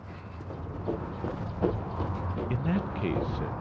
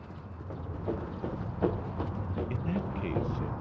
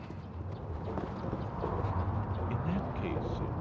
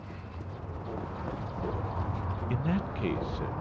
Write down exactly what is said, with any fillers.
In that case,